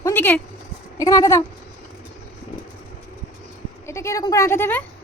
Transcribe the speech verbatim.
কোন দিকে? এখানে আটা দাও। এটা কি এরকম করে আটা দেবে?